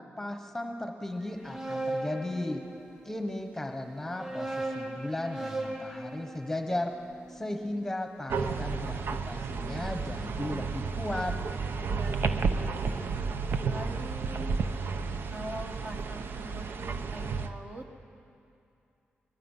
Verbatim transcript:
pasang tertinggi akan terjadi. Ini karena posisi bulan dan matahari sejajar sehingga tarikan gravitasinya jadi lebih kuat.